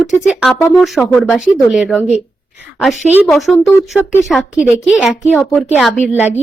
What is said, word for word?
উঠেছে আপামর শহরবাসী দোলের রঙে। আর সেই বসন্ত উৎসবকে সাক্ষী রেখে একে অপরকে আবির লাগিয়ে